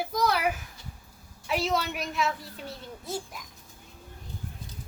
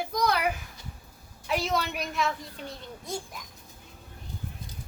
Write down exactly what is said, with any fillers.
Therefore, are you wondering how he can even eat that?